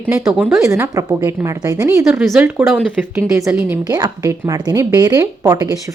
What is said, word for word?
ನೇ ತೊಗೊಂಡು ಇದನ್ನು ಪ್ರಪೋಗೇಟ್ ಮಾಡ್ತಾ ಇದ್ದೀನಿ. ಇದ್ರ ರಿಸಲ್ಟ್ ಕೂಡ ಒಂದು ಫಿಫ್ಟೀನ್ ಡೇಸಲ್ಲಿ ನಿಮಗೆ ಅಪ್ಡೇಟ್ ಮಾಡ್ತೀನಿ. ಬೇರೆ ಪಾಟ್ಗೆ ಶಿಫ್ಟ್